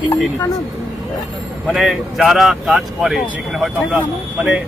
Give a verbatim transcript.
মানে যারা কাজ করে সেখানে হয়তো আমরা মানে